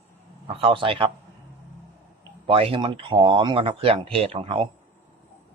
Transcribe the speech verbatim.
เอาเข้าใส่ครับปล่อยให้มันหอมก่อนครับเครื่องเทศของเขา